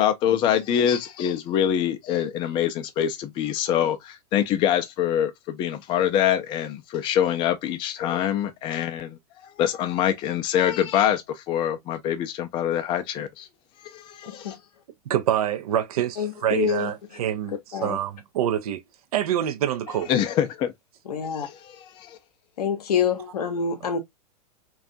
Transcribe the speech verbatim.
about those ideas is really a, an amazing space to be. So thank you guys for, for being a part of that and for showing up each time. And let's unmic and say our goodbyes before my babies jump out of their high chairs. Goodbye, Ruckus, Freda, him, Sam, all of you. Everyone who's been on the call. Yeah. Thank you. Um, I'm